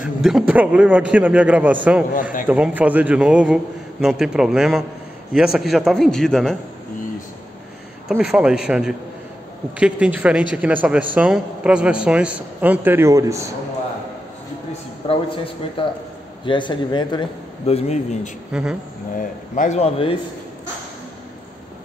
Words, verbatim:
Deu um problema aqui na minha gravação, então vamos fazer de novo, não tem problema. E essa aqui já está vendida, né? Isso. Então me fala aí, Xande, o que, que tem diferente aqui nessa versão para as versões anteriores? Vamos lá. De princípio, para oitocentos e cinquenta G S Adventure dois mil e vinte. Uhum. É, mais uma vez,